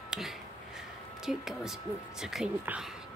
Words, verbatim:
There it goes. It moves. I couldn't. Oh.